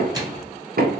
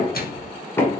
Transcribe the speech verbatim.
(no speech)